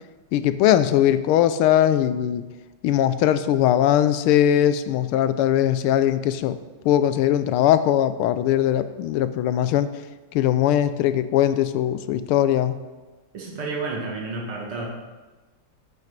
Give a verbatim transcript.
y que puedan subir cosas y, y mostrar sus avances, mostrar tal vez si alguien que yo pudo conseguir un trabajo a partir de la, de la programación, que lo muestre, que cuente su, su historia. Eso estaría bueno también, un apartado.